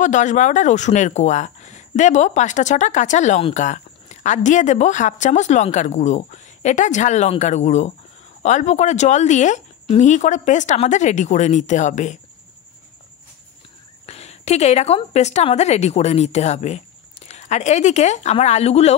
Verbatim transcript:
দশ বারোটা রসুনের কোয়া, দেব পাঁচটা ছটা কাঁচা লঙ্কা, আর দিয়ে দেব হাফ চামচ লঙ্কার গুঁড়ো, এটা ঝাল লঙ্কার গুঁড়ো। অল্প করে জল দিয়ে মিহি করে পেস্ট আমাদের রেডি করে নিতে হবে। ঠিক এইরকম পেস্টটা আমাদের রেডি করে নিতে হবে। আর এইদিকে আমার আলুগুলো